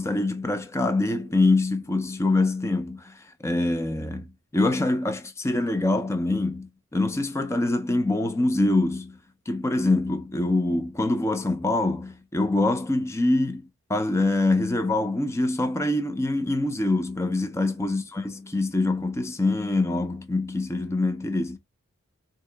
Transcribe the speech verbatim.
gostaria de praticar, de repente, se fosse, se houvesse tempo. É, eu acho, acho que seria legal também. Eu não sei se Fortaleza tem bons museus, porque, por exemplo, eu quando vou a São Paulo, eu gosto de a- é, reservar alguns dias só para ir, no- ir em museus, para visitar exposições que estejam acontecendo, algo que, que seja do meu interesse.